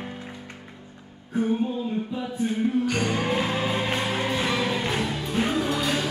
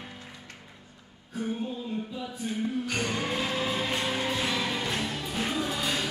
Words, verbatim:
Comment ne pas te louer?